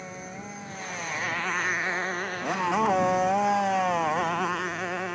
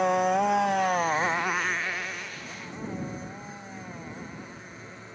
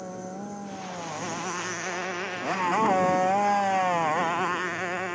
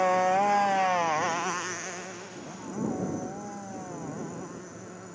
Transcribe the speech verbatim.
(no speech)